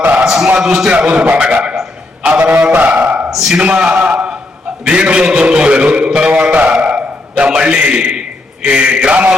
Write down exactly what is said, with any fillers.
Cinema చూస్తే ఆ రోజు పండగ. ఆ తర్వాత సినిమా థియేటర్లో దొరకలేదు. తర్వాత మళ్ళీ ఈ గ్రామాల